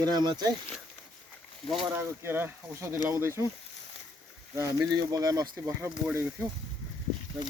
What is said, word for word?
केरामा चाहिँ गमराको केरा औषधि लाउँदैछौँ र हामीले यो बगान अस्ति भर्खर बोडेको थियो र